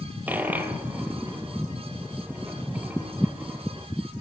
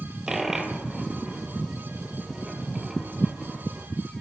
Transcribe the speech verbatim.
(no speech)